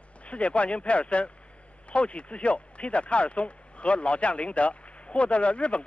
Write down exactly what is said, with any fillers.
世界冠军佩尔森、后起之秀皮特·卡尔松和老将林德获得了日本